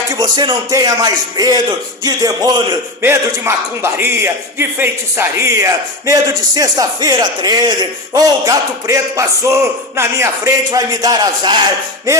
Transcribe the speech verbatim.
que você não tenha mais medo de demônio, medo de macumbaria, de feitiçaria, medo de sexta-feira treze, ou oh, o gato preto passou na minha frente, vai me dar azar,